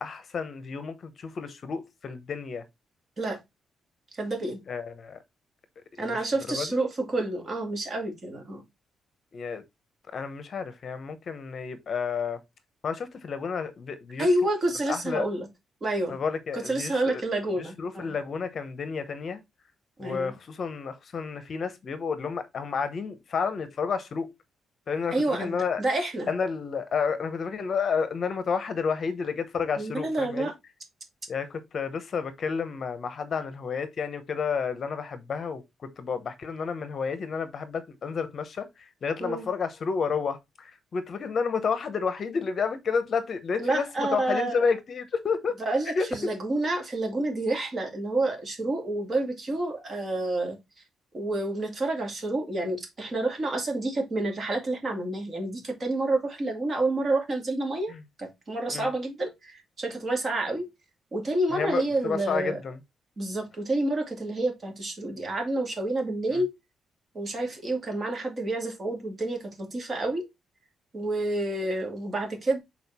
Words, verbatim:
احسن فيو ممكن تشوفه للشروق في الدنيا. لا كدابين، آه انا مش شفت الدرجه دي. الشروق في كله، اه مش قوي كده اه. يعني انا مش عارف، يعني ممكن يبقى، ما انا شفت في اللاجونة ب- فيو الشروق ايوه كنت كان لسه احلى. هقول لك، ما ما ايوه بقولك كنت فيو لسه هقول لك فيو اللاجونة الشروق في اه. اللاجونة كان دنيا تانية. ايوه وخصوصا خصوصا ان في ناس بيبقوا اللي هم هم قاعدين فعلا يتفرجوا على الشروق. فاهم؟ انا كنت فاكر ايوه ان ده, انا ده احنا. انا ال... انا كنت فاكر ان انا ان انا المتوحد الوحيد اللي جاي اتفرج على لا الشروق. لا فاهم ايه؟ لا. يعني كنت لسه بتكلم مع حد عن الهوايات يعني وكده اللي انا بحبها، وكنت ب- بحكي له ان انا من هواياتي ان انا بحب أت- انزل اتمشى لغايه لما مم. اتفرج على الشروق واروح. كنت فاكر ان انا المتوحد الوحيد اللي بيعمل كده، طلعت لقيت في لا ناس متوحدين شبهي كتير. بقول لك في اللاجونة، في اللاجونة دي رحلة اللي هو شروق وباربيكيو آه، و- وبنتفرج على الشروق. يعني احنا رحنا اصلا، دي كانت من الرحلات اللي احنا عملناها. يعني دي كانت تاني مرة نروح اللاجونة. اول مرة رحنا نزلنا مية، كانت مرة صعبة مم. جدا عشان كانت مية ساقعة قوي. وتاني هي مرة م- هي بتبقى ساقعه ال- جدا. بالظبط. وتاني مرة كانت اللي هي بتاعت الشروق دي، قعدنا وشوينا مم. بالليل ومش عارف ايه، وكان معانا حد بيعزف عود والدنيا كانت لطيفة قوي. و... وبعد كده